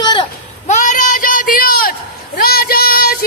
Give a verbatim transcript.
महाराजाधिराज राजा